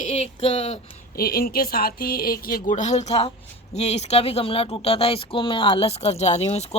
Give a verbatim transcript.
एक इनके साथ ही एक ये गुड़हल था, ये इसका भी गमला टूटा था, इसको मैं आलस कर जा रही हूँ इसको